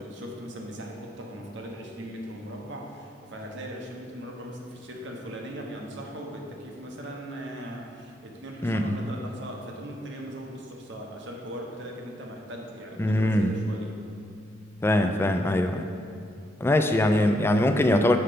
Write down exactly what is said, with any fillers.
شفت مثلا مساحه اوضتك ونفترض عشرين متر مربع، فهتلاقي ال عشرين متر مربع مثلا في الشركه الفلانيه بينصحوا بالتكييف مثلا اتنين حصان ولا تلات حصان، فتقوم انت جاي مثلا نص حصان عشان الحوار بتاعك ان انت محتاج يعني تنزل امم شويه. فاهم فاهم ايوه أيوة. ماشي، يعني يعني ممكن يعتبر